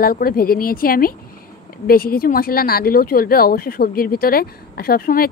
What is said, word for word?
লাল করে ভেজে নিয়েছি আমি। বেশি কিছু মশলা না দিলেও চলবে অবশ্য সবজির ভিতরে। আর সবসময়